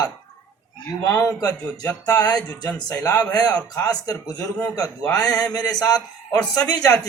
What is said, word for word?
युवाओं का जो जत्था है, जो जन सैलाब है और खासकर बुजुर्गों का दुआएं हैं मेरे साथ और सभी जाति